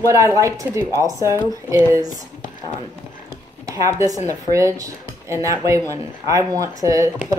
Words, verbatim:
What I like to do also is um, have this in the fridge, and that way when I want to put